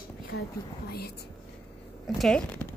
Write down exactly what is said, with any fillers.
I gotta be quiet. Okay.